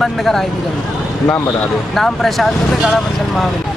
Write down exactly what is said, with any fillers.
बंद कराए नहीं जाए। नाम बता दे। नाम प्रसाद दुबे, गढ़ा मंडल महाविल।